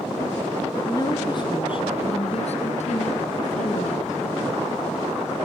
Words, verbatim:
No disclosure on this continued failure.